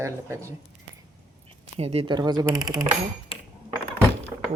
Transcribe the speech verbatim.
यायला पाहिजे. हे आधी दरवाजा बंद करून ठेव.